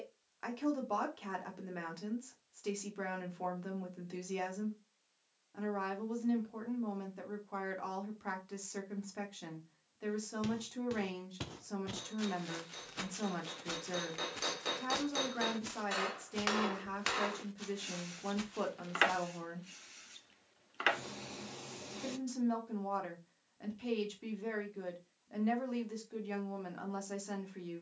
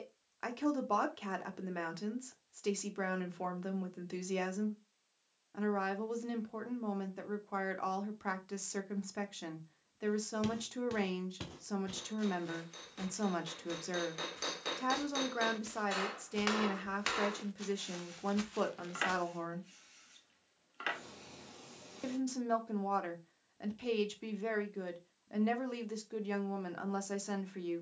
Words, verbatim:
I killed a bobcat up in the mountains," Stacy Brown informed them with enthusiasm. An arrival was an important moment that required all her practiced circumspection. There was so much to arrange, so much to remember, and so much to observe. Tad was on the ground beside it, standing in a half-crouching position with one foot on the saddle horn. "Give him some milk and water. And, Paige, be very good, and never leave this good young woman unless I send for you.